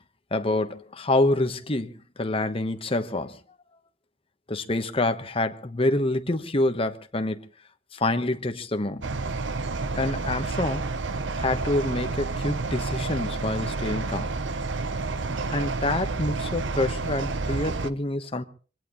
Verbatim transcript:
about how risky the landing itself was. The spacecraft had very little fuel left when it finally touched the moon, and Armstrong had to make a quick decisions while staying calm. And that mix of pressure and clear thinking is something